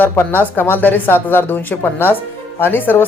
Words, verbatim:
हजार पन्नास, कमाल दर आहे सात हजार दोनशे पन्नास आणि सर्व